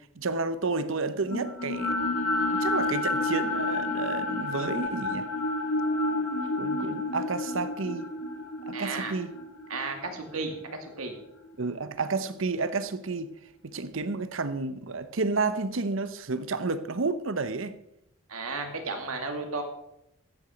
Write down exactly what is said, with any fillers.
Trong Naruto thì tôi ấn tượng nhất cái chắc là cái trận chiến ờ, với gì nhỉ? Quên quên Akasaki Akasaki À, Akatsuki, Akatsuki. ừ, Ak- Akatsuki Akatsuki cái trận kiến một cái thằng gọi là Thiên La Thiên Trinh, nó sử dụng trọng lực, nó hút nó đẩy ấy. À, cái trận mà Naruto